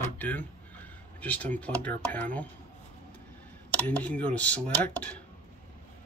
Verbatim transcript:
plugged in. I just unplugged our panel. And you can go to select,